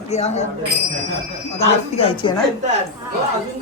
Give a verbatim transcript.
घ्यायची आहे ना.